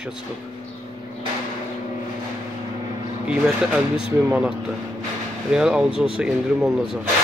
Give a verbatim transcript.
Çıxıb. Qiyməti əlli üç min manatdır. Real alıcı olsa endirim olunacaq.